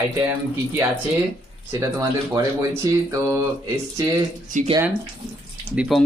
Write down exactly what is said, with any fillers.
Item কি কি আছে সেটা তোমাদের পরে বলছি। তো এসছে চিকেন, দীপঙ্কর